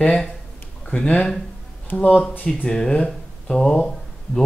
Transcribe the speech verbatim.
그는 플러티드 더